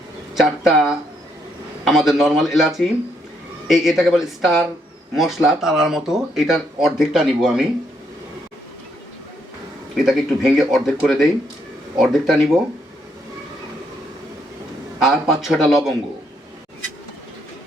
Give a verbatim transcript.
চারটা আমাদের নর্মাল এলাচি, এই এটাকে বলে স্টার মশলা তারার মতো, এটার অর্ধেকটা নিব আমি, এটাকে একটু ভেঙে অর্ধেক করে দেই, অর্ধেকটা নিব। আর পাঁচ ছয়টা লবঙ্গ,